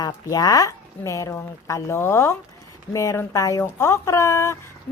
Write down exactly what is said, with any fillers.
tilapia, merong talong, meron tayong okra,